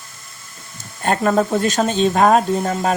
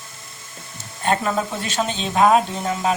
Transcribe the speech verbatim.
এক নম্বর পজিশনে ইভা, দুই নাম্বার